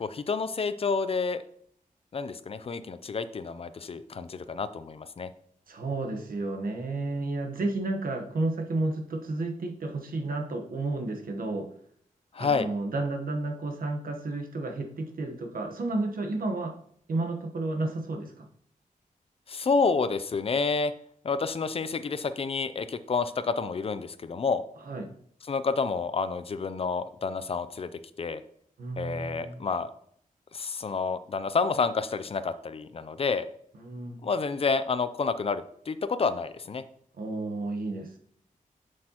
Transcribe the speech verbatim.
こう人の成長で何ですかね、雰囲気の違いっていうのは毎年感じるかなと思いますね。そうですよね。いや、ぜひなんかこの先もずっと続いていって欲しいなと思うんですけど、あはい。の、だんだんだんだんこう参加する人が減ってきてるとか、そんな風潮は今は今のところはなさそうですか？そうですね。私の親戚で先に、え、結婚した方もいるんですけども、はい。その方もあの自分の旦那さんを連れてきて、うーええ、ん。まあ、その旦那さんも参加したりしなかったりなので、うーん。まあ、全然あの来なくなるっていったことはないですね。おお、いいです。